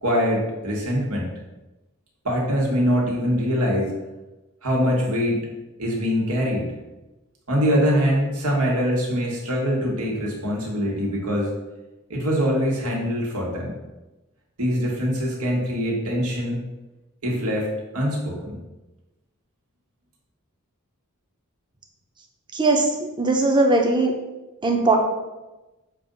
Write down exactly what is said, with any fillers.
quiet resentment. Partners may not even realize how much weight is being carried. On the other hand, some adults may struggle to take responsibility because it was always handled for them. These differences can create tension if left unspoken. Yes, this is a very important